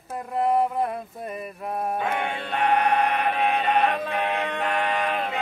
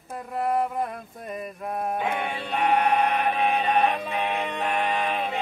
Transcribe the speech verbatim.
terra francesa.